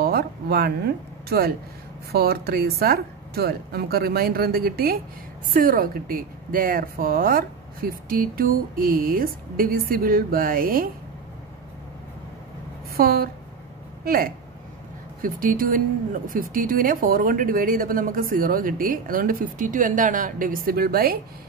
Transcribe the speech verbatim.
four, one, twelve. four threes are twelve. നമുക്ക് reminder എന്ത് കിട്ടി? zero കിട്ടി. Therefore, fifty-two is divisible by four. അല്ലേ? fifty-two നെ four കൊണ്ട് ഡിവൈഡ് ചെയ്തപ്പോൾ നമുക്ക് zero കിട്ടി. അതുകൊണ്ട് fifty-two എന്താണ്? Divisible by